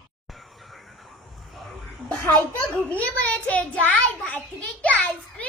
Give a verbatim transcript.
ভাই তো ঘুমিয়ে পড়েছে, যাই ভাই থেকে একটু আইসক্রিম